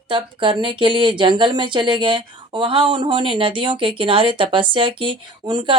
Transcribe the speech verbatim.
तप करने के लिए जंगल में चले गए। वहाँ उन्होंने नदियों के किनारे तपस्या की। उनका